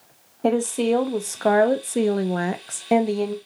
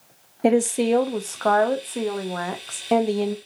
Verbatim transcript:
It is sealed with scarlet sealing wax, and the